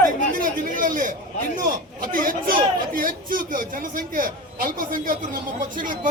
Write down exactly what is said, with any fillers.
ಮುಂದಿನ ದಿನಗಳಲ್ಲಿ ಇನ್ನು ಅತಿ ಹೆಚ್ಚು ಅತಿ ಹೆಚ್ಚು ಜನಸಂಖ್ಯೆ ಅಲ್ಪಸಂಖ್ಯಾತರು ನಮ್ಮ ಪಕ್ಷಗಳಿಗೆ